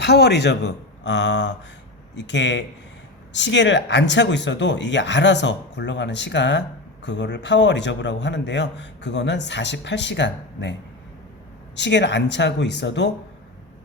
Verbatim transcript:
파워 리저브, 어, 이렇게 시계를 안 차고 있어도 이게 알아서 굴러가는 시간, 그거를 파워 리저브라고 하는데요. 그거는 사십팔 시간, 네. 시계를 안 차고 있어도